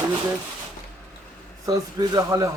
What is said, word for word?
Sansepede hale